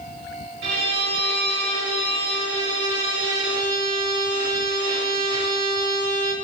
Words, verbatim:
(no speech)